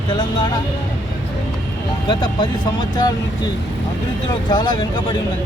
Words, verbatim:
తెలంగాణ గత పది సంవత్సరాల నుంచి అభివృద్ధిలో చాలా వెనుకబడి ఉన్నది.